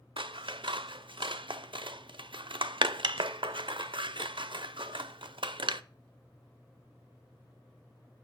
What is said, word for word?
(no speech)